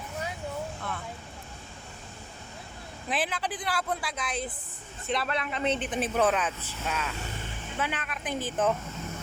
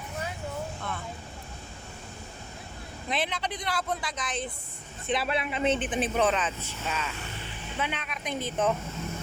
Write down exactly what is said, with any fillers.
Oh. Ngayon lang ako dito nakapunta guys. Sila ba lang kami dito ni Bro Raj. Ah. Diba nakakarating dito?